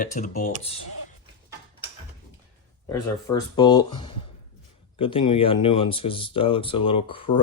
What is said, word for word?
Get to the bolts. There's our first bolt. Good thing we got new ones because that looks a little crooked.